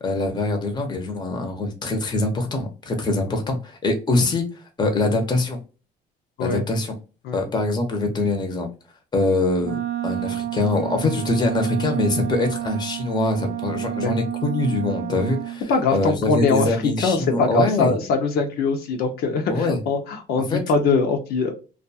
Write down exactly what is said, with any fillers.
Euh, la barrière de langue, elle joue un, un rôle très très important, très très important. Et aussi euh, l'adaptation, Ouais, l'adaptation. ouais. Euh, par exemple, je vais te donner un exemple. Euh, un Africain, en fait, je te dis un Africain, mais ça peut être un Chinois. Ça peut- j'en j'en ai Ouais. connu du monde, t'as vu? C'est pas grave, Euh, tant qu'on J'avais est en des amis africain, c'est pas chinois. grave, ça, Ouais, ça nous inclut aussi. Donc, euh, ouais. on, on En dit fait, pas de empire.